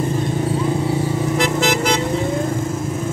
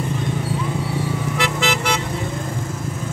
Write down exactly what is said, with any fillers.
(no speech)